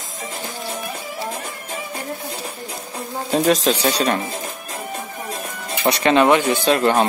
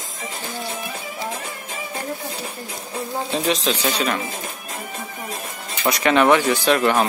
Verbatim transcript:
Sən göstər, çəkirəm. Başqa nə var? Göstər qoy hamı.